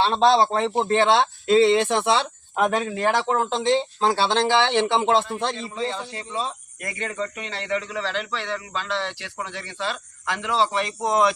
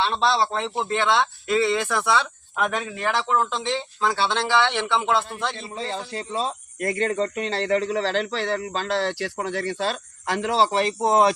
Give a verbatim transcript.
ఆనబా ఒకవైపు బీర వేసాం సార్. దానికి నీడ కూడా ఉంటుంది, మనకు అదనంగా ఇన్కమ్ కూడా వస్తుంది సార్. ఈ ఎల్ షేప్ లో ఏ గ్రేడ్ గట్టు నేను ఐదు అడుగులు వెడల్పు ఐదు అడుగులు బండ చేసుకోవడం జరిగింది సార్. అందులో ఒకవైపు